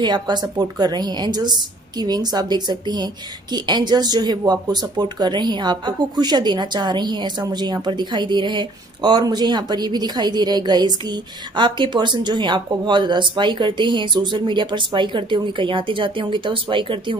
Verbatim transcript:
आपका सपोर्ट कर रहे हैं। एंजल्स की विंग्स आप देख सकते हैं कि एंजल्स जो है वो आपको सपोर्ट कर रहे हैं, आप, आपको खुशियां देना चाह रहे हैं, ऐसा मुझे यहाँ पर दिखाई दे रहा है। और मुझे यहाँ पर ये भी दिखाई दे रहा है गाइस कि आपके पर्सन जो है आपको बहुत ज्यादा स्पाई करते हैं, सोशल मीडिया पर स्पाई करते होंगे, कहीं आते जाते होंगे तब स्पाई करते होंगे।